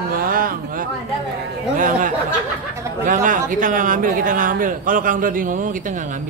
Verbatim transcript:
Enggak, enggak. Enggak, enggak. Enggak, enggak. Kita enggak ngambil, kita enggak ngambil. Kalau Kang Dodi ngomong kita enggak ngambil.